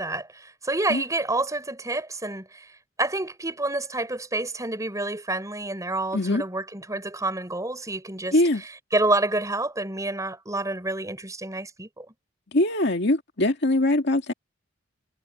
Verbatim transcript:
that. So yeah, you get all sorts of tips, and I think people in this type of space tend to be really friendly, and they're all sort Mhm. of working towards a common goal, so you can just Yeah. get a lot of good help and meet a not lot of really interesting, nice people. Yeah, you're definitely right about that.